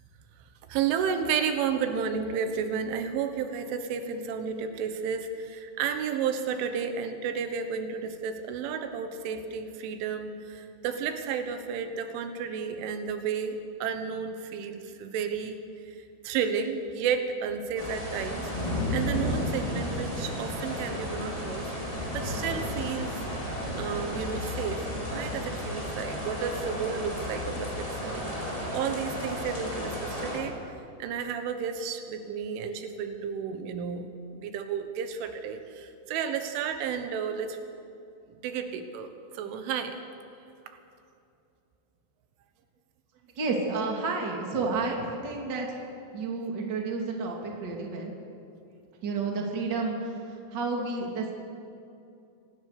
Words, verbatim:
Hello and very warm good morning to everyone. I hope you guys are safe and sound in your places. I'm your host for today, and today we are going to discuss a lot about safety, freedom, the flip side of it, the contrary, and the way unknown feels very thrilling yet unsafe at times, and the known segment which often can be monotonous but still feels, um, you know, safe. Why does it feel like? What does the world look like on the flip side? All these things we are going to discuss today, and I have a guest with me, and she's going to, you know, be the whole guest for today. So yeah, let's start and uh, let's dig it deeper. So hi. Yes, uh, hi. So I think that you introduced the topic really well. You know, the freedom, how we, the